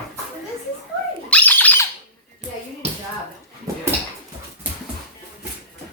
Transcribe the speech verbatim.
Well, this is fine. Yeah, you need a job. Yeah.